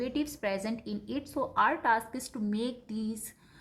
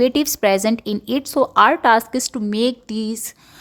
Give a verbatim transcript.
derivatives present in it. So our task is to make these